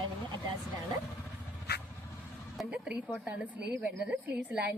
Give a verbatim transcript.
attached ആണ്. Three fourth ആണ് sleeve വരുന്നത്. Sleeves lining